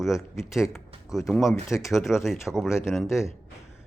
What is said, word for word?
우리가 밑에 그 농막 밑에 기어들어서 작업을 해야 되는데